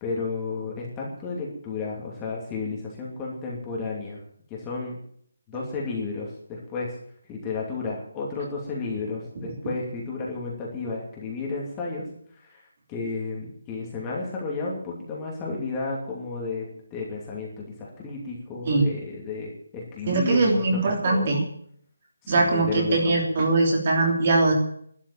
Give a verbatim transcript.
pero es tanto de lectura, o sea, Civilización Contemporánea, que son doce libros, después literatura, otros doce libros, después escritura argumentativa, escribir ensayos, que, que se me ha desarrollado un poquito más esa habilidad como de, de pensamiento quizás crítico, Sí, de, de siento que escribir un es muy poquito importante. mejor, O sea, sí, como que pero mejor. tener todo eso tan ampliado